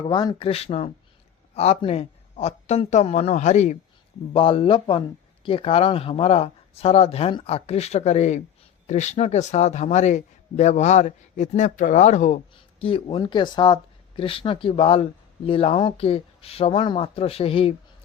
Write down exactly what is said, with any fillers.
भगवान कृष्ण आपने अत्यंत मनोहारी बालपन के कारण हमारा सारा ध्यान आकृष्ट करे। कृष्ण के साथ हमारे व्यवहार इतने प्रगाढ़ हो कि उनके साथ कृष्ण की बाल लीलाओं के श्रवण मात्र से ही